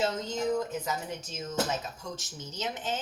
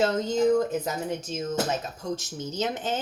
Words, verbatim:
show you is I'm going to do like a poached medium egg.